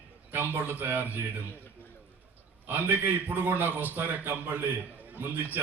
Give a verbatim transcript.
కంబళ్ళు తయారు చేయడం. అందుకే ఇప్పుడు కూడా నాకు వస్తారే కంబళ్ళి ముందు